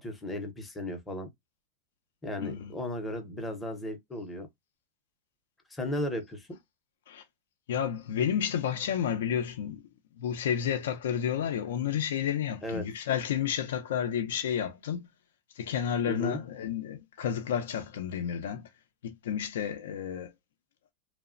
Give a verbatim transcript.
tutuyorsun, elin pisleniyor falan. Yani Hmm. ona göre biraz daha zevkli oluyor. Sen neler yapıyorsun? Ya benim işte bahçem var biliyorsun. Bu sebze yatakları diyorlar ya, onların şeylerini yaptım. Evet. Yükseltilmiş yataklar diye bir şey yaptım. İşte Hı hı. kenarlarına e, kazıklar çaktım demirden. Gittim işte